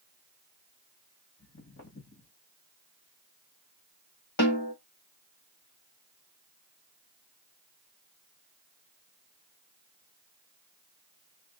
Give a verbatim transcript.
(no speech)